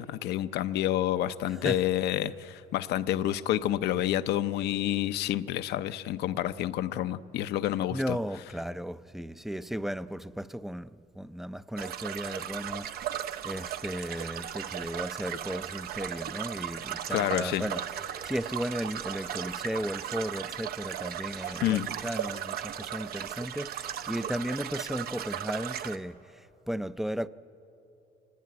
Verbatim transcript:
Aquí hay un cambio bastante, bastante brusco y como que lo veía todo muy simple, ¿sabes? En comparación con Roma. Y es lo que no me gustó. No, claro, sí, sí, sí, bueno, por supuesto, con, con- nada más con la historia de Roma, este, que se llegó a hacer todo su imperio, ¿no? Y, y Claro, cada, sí. bueno, sí estuvo en el, en el Coliseo, el Foro, etcétera, también en el Mm, Vaticano, son cosas interesantes. Y también me pasó en Copenhague que, bueno, todo era